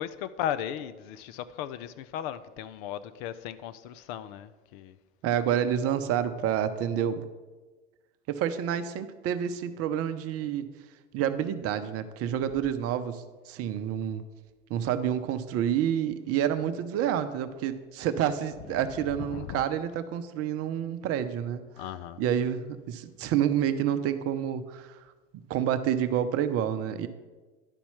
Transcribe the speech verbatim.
Depois que eu parei e desisti só por causa disso, me falaram que tem um modo que é sem construção, né? Que. Aí agora eles lançaram pra atender o. Porque Fortnite sempre teve esse problema de, de habilidade, né? Porque jogadores novos, sim, não, não sabiam construir e era muito desleal, entendeu? Porque você tá se atirando num cara e ele tá construindo um prédio, né? Aham. E aí você não, meio que não tem como combater de igual pra igual, né? E